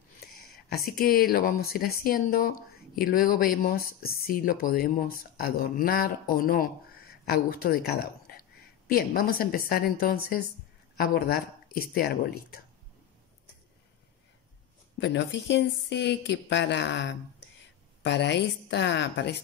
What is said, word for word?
Así que lo vamos a ir haciendo y luego vemos si lo podemos adornar o no a gusto de cada una. Bien, vamos a empezar entonces a bordar este arbolito. Bueno, fíjense que para, para, esta, para,